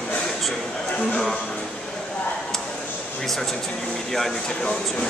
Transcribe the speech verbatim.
fiction, mm-hmm. um, research into new media, new technology.